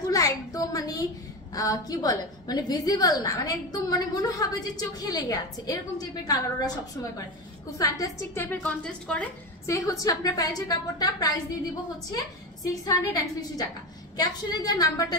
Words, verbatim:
গুলো একদম মানে কি বলে মানে ভিজিবল না, মানে একদম মানে মনে হবে যে চোখে লেগে আছে, এরকম টাইপের কালার ওরা সবসময় করে, খুব ফ্যান্টাস্টিক টাইপের কন্টেস্ট করে। সে হচ্ছে আপনার প্যান্টের কাপড়টা প্রাইস দিয়ে দিব হচ্ছে সিক্স হান্ড্রেড অ্যান্ড ফিফটি টাকা। ক্যাপশনে দেওয়া নাম্বারটা